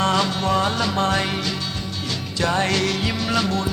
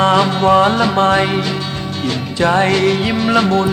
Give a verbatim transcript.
ความหวานละไมอิ่มใจยิ้มละมุน